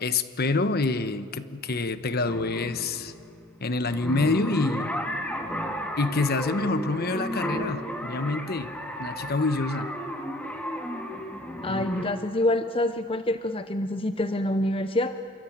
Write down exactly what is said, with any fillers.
Espero eh, que, que te gradúes en el año y medio y, y que seas el mejor promedio de la carrera, obviamente, una chica juiciosa. Ay, gracias. Igual, sabes que cualquier cosa que necesites en la universidad,